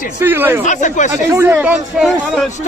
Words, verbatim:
See you later. That's a question. Until you're done, sir.